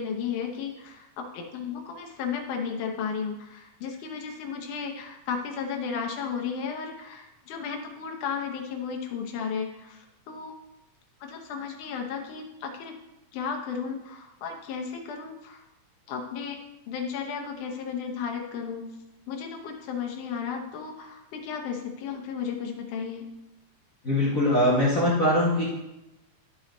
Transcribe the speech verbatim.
लगी है कि अपने कामों को मैं समय पर नहीं कर पा रही हूँ, जिसकी वजह से मुझे काफ़ी ज़्यादा निराशा हो रही है और जो महत्वपूर्ण काम है देखिए वही छूट जा रहे हैं। तो मतलब समझ नहीं आता कि आखिर क्या करूँ और कैसे करूँ? अपने दिनचर्या को कैसे मैं निर्धारित करूँ? मुझे तो कुछ समझ नहीं आ रहा, तो मैं क्या कर सकती हूँ? आप भी मुझे कुछ बताइए। जी, बिल्कुल अ, मैं समझ पा रहा हूँ कि